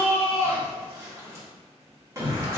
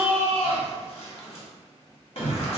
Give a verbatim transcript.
(no speech)